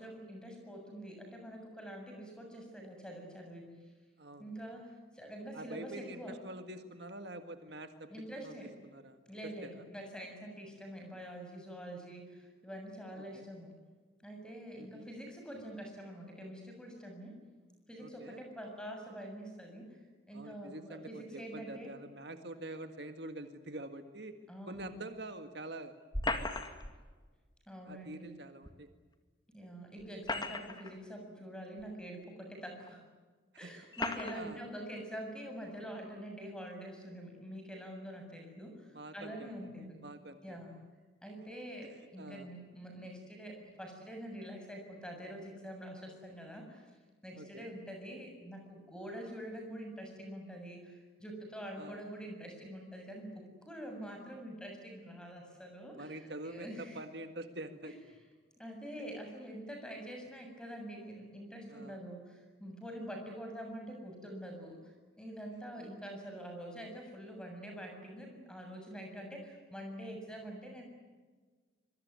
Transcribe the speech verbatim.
కొంచెం ఇంట్రెస్ట్ పోతుంది. అంటే మనకొకలాంటి విసుగొచ్చేస్తది ఆ చదివి చదివి. అవును. ఇంకా సడెన్‌గా ఆ సిలబస్ బైపీసీ ఎక్కువ. ఇంట్రెస్ట్ వల్ల తీసుకున్నారా? లేకపోతే మ్యాథ్స్ తప్పించుకుందామని ఇంట్రెస్టే. తీసుకున్నారా? లేదు లేదు. ఇంట్రెస్టేనా? నాకు సైన్స్ అంటే ఇష్టమే. బయాలజీ, జువాలజీ ఇవన్నీ చాలా ఓకే. ఇష్టము. అయితే ఇంకా హుహు. ఫిజిక్స్ కొంచెం కష్టమనమాట. కెమిస్ట్రీ కూడా ఇష్టమే. Physics okay. ఒక్కటే ప కాస్త భయమేస్తది. ఇంకా అవును. ఫిజిక్స్ అంటే కొంచెం ఫిజిక్స్ ఇబ్బంది. ఏంటంటే అది అది మ్యాథ్స్ ఒకటే కాకుండా సైన్స్ కూడా కలిసిద్ది కాబట్టి కొన్ని అవును. అర్థం కావు. చాలా ఆ అవునండి. థియరీలు చాలా ఉంటాయి. యాహ్! ఇంక ఎగ్జామ్స్ అప్పుడు ఫిజిక్స్ అప్పుడు చూడాలి. నాకు ఏడుపొక్కటే తక్కువ. మాకెలా అంటే ఆ! ఒక్కొక్క ఎగ్జామ్‌కి మధ్యలో ఆల్టర్‌నేట్ డే హాలిడే వస్తుండే. మీ మీకెలా ఉందో నాకు తెలీదు. మాకు అంతే అలానే ఉంటది. ఉండేది. మాకు అంతే. యాహ్! అయితే ఇంక ఆ! మ నెక్స్ట్ డే ఫస్ట్ డే నేను రిలాక్స్ అయిపోతా. అదే రోజు ఎగ్జామ్ రాసొస్తాం కదా! Next day okay. ఉంటది. నాకు గోడలు చూడడం కూడా ఇంట్రెస్టింగ్ ఉంటది. జుట్టుతో ఆ! ఆడుకోవడం కూడా ఇంట్రెస్టింగ్ ఉంటది. కానీ బుక్కు మాత్రం ఇంట్రెస్టింగ్ రాదస్సలు. మనకి చదువు మీద తప్ప అన్నీ ఇంట్రెస్టే అంటారు. అదే. అసలెంత ట్రై చేసినా ఎక్కదండి. ఇన్ ఇంట్రెస్ట్ ఆ! ఉండదు. హ్మ్, పోనీ బట్టి కొడదామంటే గుర్తుండదు. ఇదంతా ఇంకా అసలు ఆ రోజైతే ఫుల్ వన్ డే బ్యాటింగ్. ఆ రోజు నైట్ అంటే మండే ఎగ్జామ్ అంటే నేను